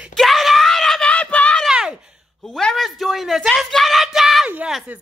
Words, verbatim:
Get out of my body! Whoever's doing this is gonna die! Yes, it's